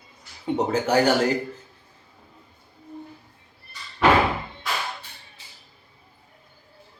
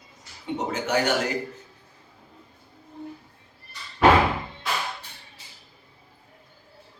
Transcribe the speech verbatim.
बाबड्या काय झालंय?